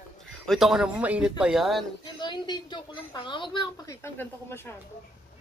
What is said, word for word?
Uy, tanga naman, mainit pa yan. Hindi, hindi, joke lang tanga. Huwag mo lang pakita, ang ganda ko masyado.